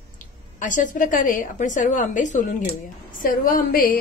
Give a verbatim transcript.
अशाच प्रकारे आपण सर्व आंबे सोलून घेऊया. सर्व आंबे